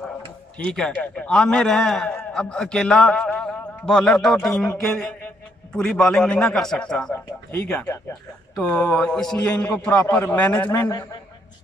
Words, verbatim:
ठीक है, आमिर हैं। अब अकेला बॉलर तो टीम के पूरी बॉलिंग नहीं ना कर सकता, ठीक है, तो इसलिए इनको प्रॉपर मैनेजमेंट